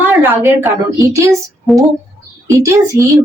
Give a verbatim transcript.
আমার রাগের কারণ, it is who it is he